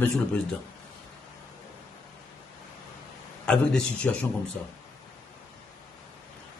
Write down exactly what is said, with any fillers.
Monsieur le Président, avec des situations comme ça,